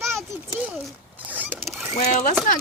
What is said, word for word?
Well, let's not